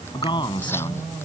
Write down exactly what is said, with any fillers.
A gong sounded.